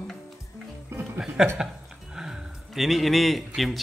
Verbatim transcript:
ini ini kimchi